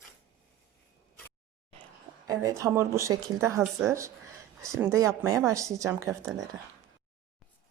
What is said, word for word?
Evet, hamur bu şekilde hazır. Şimdi yapmaya başlayacağım köfteleri.